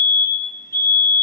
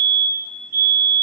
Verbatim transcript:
(no speech)